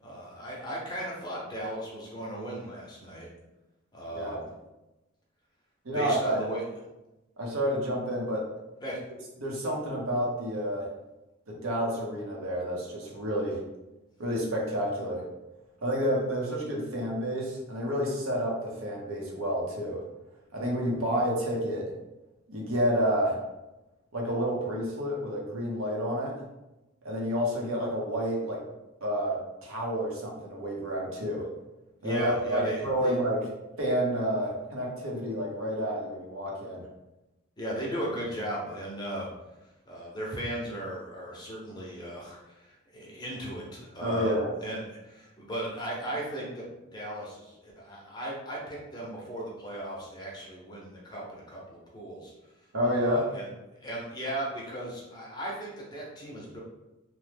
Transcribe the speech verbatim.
Uh, I I kind of thought Dallas was going to win last night, uh, Yeah. You know, based on I, the way. I'm sorry to jump in, but Hey, it's, there's something about the uh, the Dallas arena there that's just really, really spectacular. I think they have, they have such a good fan base, and they really set up the fan base well too. I think when you buy a ticket, you get uh, like a little bracelet with a green light on it, and then you also get like a white like uh, towel or something to wave around too. They're yeah, like, yeah, like they, throwing they, like fan uh, connectivity like right at you when you walk in. Yeah, they do a good job, and uh, uh, their fans are are certainly uh, into it. Oh uh, yeah. And but I I think that Dallas is. I I picked them before the playoffs to actually win the cup in a couple of pools. Oh yeah. Uh, and and yeah, because I, I think that that team is